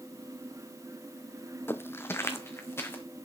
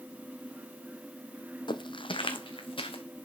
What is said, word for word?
(no speech)